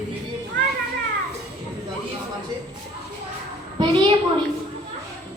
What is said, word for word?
বেরিয়ে পড়ি।